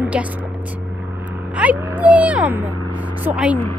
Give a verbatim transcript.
Guess what? I am! So I